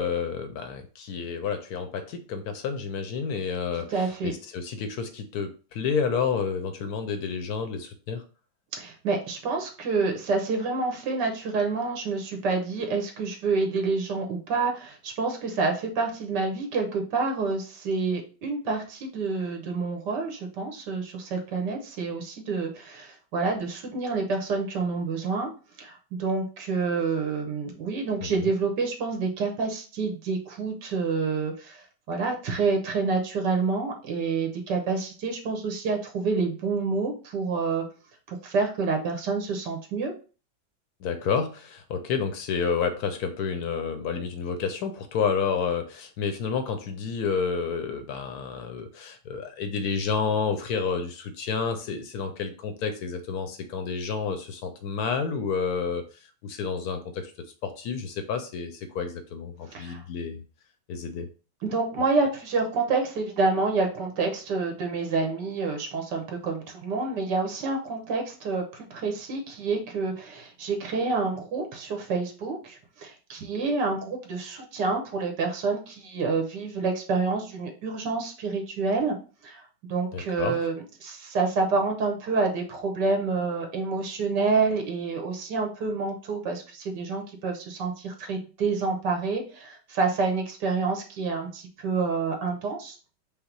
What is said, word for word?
heu, ben, qui est voilà, tu es empathique comme personne, j'imagine et heu Tout à et fait. c'est aussi quelque chose qui te plaît alors, heu, éventuellement d'aider les gens, de les soutenir? Mais je pense que ça s'est vraiment fait naturellement. Je me suis pas dit: «Est-ce que je veux aider les gens ou pas?» Je pense que ça a fait partie de ma vie quelque part, heu, c'est une partie de de mon rôle, je pense, heu, sur cette planète. C'est aussi de, voilà, de soutenir les personnes qui en ont besoin. Donc hem, oui, donc j'ai Mmh mh. développé, je pense, des capacités d'écoute, heu, voilà, très, très naturellement et des capacités, je pense aussi à trouver les bons mots pour, heu, pour faire que la personne se sente mieux. D'accord. OK, donc c'est, heu, ouais, presque un peu une, heu, bah, limite une vocation pour toi alors, heu, mais finalement quand tu dis, heu, ben, heu heu, aider les gens, offrir, heu, du soutien, c'est c'est dans quel contexte exactement? C'est quand des gens, heu, se sentent mal ou, heu, ou c'est dans un contexte peut-être sportif? Je sais pas, c'est c'est quoi exactement quand tu dis de les les aider? Donc moi, il y a plusieurs contextes évidemment. Il y a le contexte, heu, de mes amis, heu, je pense un peu comme tout le monde, mais il y a aussi un contexte, heu, plus précis qui est que j'ai créé un groupe sur Facebook, qui est un groupe de soutien pour les personnes qui, heu, vivent l'expérience d'une urgence spirituelle. Donc D'accord. heu, ça s'apparente un peu à des problèmes, heu, émotionnels et aussi un peu mentaux parce que c'est des gens qui peuvent se sentir très désemparés face à une expérience qui est un petit peu, heu, intense.